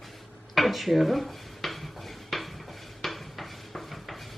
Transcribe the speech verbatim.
Açıyorum.